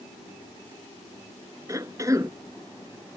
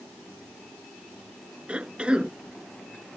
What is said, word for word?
(no speech)